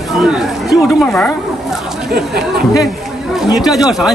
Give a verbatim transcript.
就这么玩儿？嘿，你这叫啥？